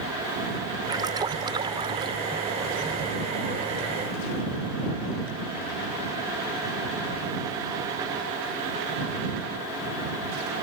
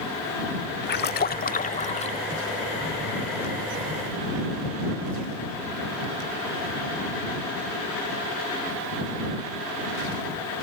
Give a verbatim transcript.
(no speech)